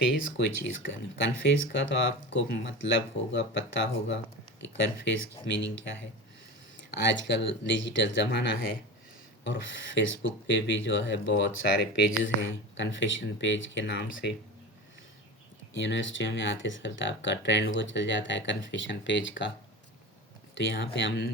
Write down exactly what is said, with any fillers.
Confess कोई चीज़ करना। Confess का तो आपको मतलब होगा, पता होगा कि कन्फेस की मीनिंग क्या है। आजकल डिजिटल ज़माना है और फेसबुक पे भी जो है बहुत सारे पेजेस हैं कन्फेशन पेज के नाम से। यूनिवर्सिटी में आते सर तो आपका ट्रेंड वो चल जाता है कन्फेशन पेज का। तो यहाँ पे हम